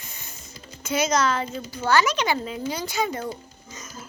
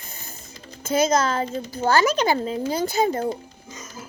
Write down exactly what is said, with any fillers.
제가 뭐 안에 계란 몇 년 차인데